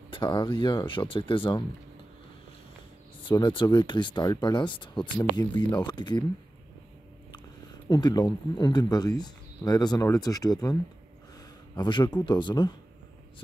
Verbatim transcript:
Taria, schaut euch das an. So nicht so wie Kristallpalast, hat es nämlich in Wien auch gegeben. Und in London und in Paris. Leider sind alle zerstört worden. Aber schaut gut aus, oder?